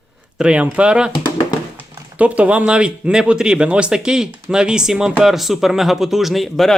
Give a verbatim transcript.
три ампера. Тобто вам навіть не потрібен ось такий на вісім ампер супер-мега потужний. Берете